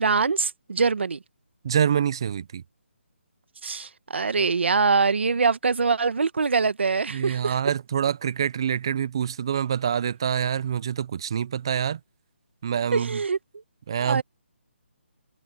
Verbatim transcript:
France, Germany. Germany से हुई थी। अरे यार, ये भी आपका सवाल बिल्कुल गलत है। यार थोड़ा क्रिकेट रिलेटेड भी पूछते तो मैं बता देता यार, मुझे तो कुछ नहीं पता यार। मैं मैं अब